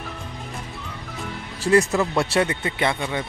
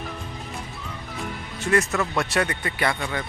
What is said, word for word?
चलिए इस तरफ बच्चा देखते क्या कर रहा है।